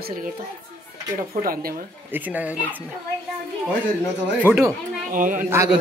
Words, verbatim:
यसरी गर्दा एउटा फोटो हान्दिएँ म एकछिन आयो एकछिन फोटो आगो